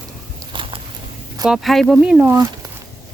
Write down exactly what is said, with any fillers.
กอไผ่บ่มีนอ